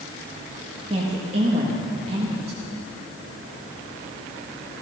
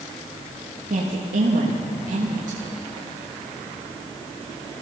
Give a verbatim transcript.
and England pennant.